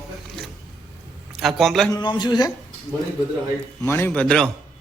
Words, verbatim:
આ કોમ્પ્લેક્સનું નામ શું છે? મણિભદ્ર હાઈટ. મણિભદ્ર